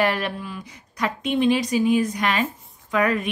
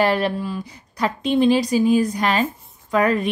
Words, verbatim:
um, thirty minutes in his hand for